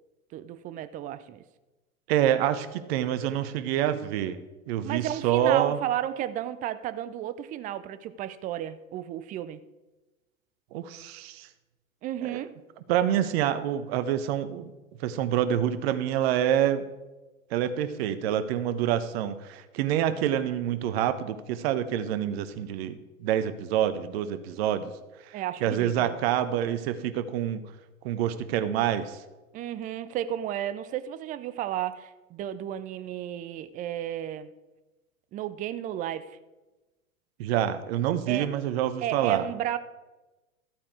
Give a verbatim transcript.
do, do Fullmetal Alchemist? É, acho que tem, mas eu não cheguei a ver. Eu vi Mas é um final, só falaram que é dando, tá, tá dando outro final pra, tipo, pra história, o, o filme. Oxi. Uhum. Pra mim, assim, a, o- a versão, a versão Brotherhood, pra mim, ela é, ela é perfeita. Ela tem uma duração que nem aquele anime muito rápido, porque sabe aqueles animes assim de dez episódios, doze episódios, É, acho que às vezes ridículo. acaba e você fica com, com gosto de quero mais. Uhum, sei como é. Não sei se você já viu falar do, do anime é, No Game, No Life. Já, eu não vi, mas eu já ouvi É, é um falar.